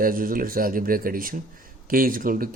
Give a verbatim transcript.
As usual, it's algebraic addition. K is equal to